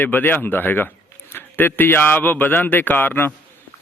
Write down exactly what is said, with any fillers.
ਵਧਿਆ ਹੁੰਦਾ ਹੈਗਾ। ਤੇ ਤੇਜ਼ਾਬ ਵਧਣ ਦੇ ਕਾਰਨ